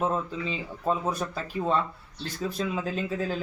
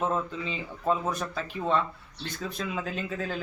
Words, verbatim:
बरोबर तुम्ही कॉल करू शकता किंवा डिस्क्रिप्शनमध्ये लिंक दिलेली